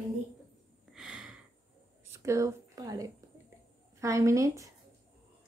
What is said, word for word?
Let's go. Five minutes.